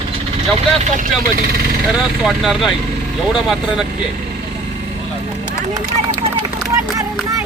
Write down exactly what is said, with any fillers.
एवढ्या सोप्यामध्ये खरं सोडणार नाही, एवढं मात्र नक्की आहे.